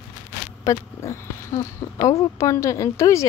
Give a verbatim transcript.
but uh, overabundant enthusiasm.